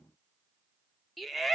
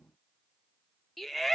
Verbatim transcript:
Yeah.